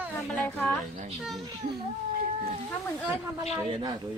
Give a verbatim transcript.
ทำอะไรคะถ้าเหมือนเอ้ยทำอะไร